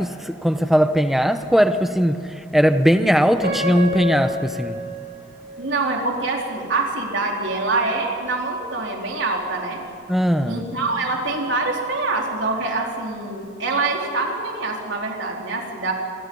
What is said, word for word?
Quando você fala penhasco, era tipo assim, era bem alto e tinha um penhasco assim? Não, é porque assim, a cidade ela é na montanha, bem alta, né? Ah. Então ela tem vários penhascos, assim, ela está no penhasco, na verdade, né? A cidade,